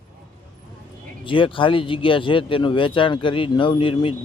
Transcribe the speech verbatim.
જે ખાલી જગ્યા છે તેનું વેચાણ કરી નવનિર્મિત